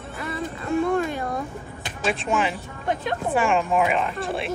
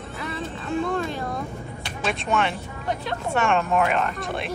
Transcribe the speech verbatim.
Um, a memorial. Which one? It's not a memorial, actually.